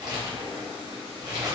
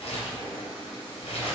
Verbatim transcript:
(no speech)